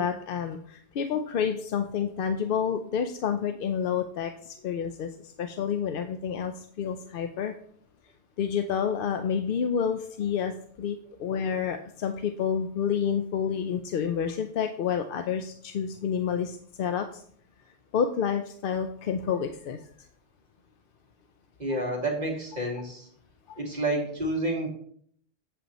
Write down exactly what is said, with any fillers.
But um, people crave something tangible. There's comfort in low tech experiences, especially when everything else feels hyper digital. Uh, maybe we'll see a split where some people lean fully into immersive tech while others choose minimalist setups. Both lifestyle can coexist. Yeah, that makes sense. It's like choosing